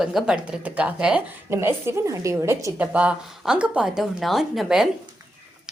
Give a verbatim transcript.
படுத்துறதுக்காக நம்ம சிவனாண்டியோட சித்தப்பா அங்கே பார்த்தோம்னா நம்ம